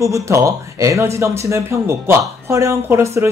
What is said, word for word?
후부터 에너지 넘치는 편곡과 화려한 코러스를